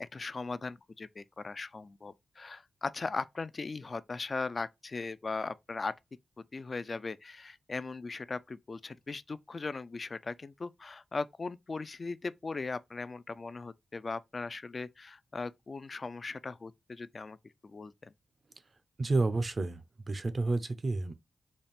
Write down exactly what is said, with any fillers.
একটা সমাধান খুঁজে বের করা সম্ভব। আচ্ছা, আপনার যে এই হতাশা লাগছে বা আপনার আর্থিক ক্ষতি হয়ে যাবে এমন বিষয়টা আপনি বলছেন, বেশ দুঃখজনক বিষয়টা। কিন্তু আ কোন পরিস্থিতিতে পড়ে আপনার এমনটা মনে হচ্ছে বা আপনার আসলে আ কোন সমস্যাটা হচ্ছে যদি আমাকে একটু বলতেন? জি, অবশ্যই। বিষয়টা হয়েছে কি?